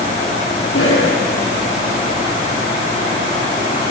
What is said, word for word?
(no speech)